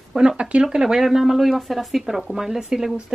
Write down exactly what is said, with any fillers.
Bueno, aquí lo que le voy a dar nada más lo iba a hacer así, pero como a él sí le gusta